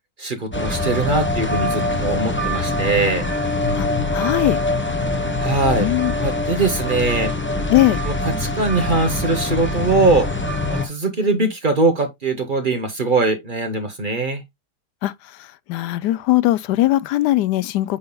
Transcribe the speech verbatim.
仕事をしてるなっていう風にずっと思ってまして。あ、はい。はい。うーん。ま、でですね、ええ。この価値観に反する仕事を、ま、続けるべきかどうかっていうところで、今すごい悩んでますね。あ、なるほど。それはかなりね、深刻